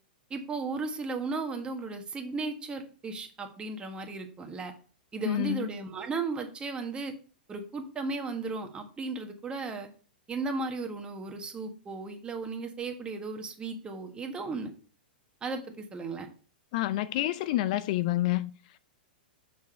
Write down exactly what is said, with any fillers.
இப்போ ஒரு சில உணவு வந்து உங்களோட சிக்னேச்சர் டிஷ் அப்படின்ற மாரி இருக்கும்ல. இத வந்து ம். இதோடைய மனம் வச்சே வந்து ஒரு கூட்டமே வந்துரும் அப்படின்றது கூட எந்த மாரி ஒரு உணவு? ஒரு சூப்போ, இல்ல நீங்க செய்யக்கூடிய ஏதோ ஒரு ஸ்வீட்டோ, ஏதோ ஒண்ணு. அத பத்தி சொல்லுங்களேன். ஆ நான் கேசரி நல்லா செய்வேங்க.